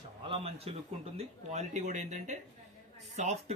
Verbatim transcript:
చాలా మంచి లుక్ ఉంటుంది. క్వాలిటీ కూడా ఏంటంటే సాఫ్ట్